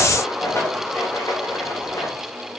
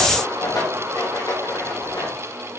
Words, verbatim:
(no speech)